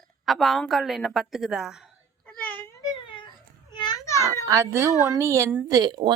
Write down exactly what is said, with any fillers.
அப்போ அவன் காலில் என்ன பத்துக்குதா? அது ஒன்று எந்து